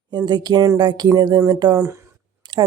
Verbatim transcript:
എന്തൊക്കെയാണ് ഉണ്ടാക്കിയത് എന്നിട്ടോ.